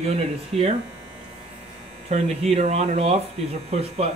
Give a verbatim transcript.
unit is here. Turn the heater on and off. These are push buttons.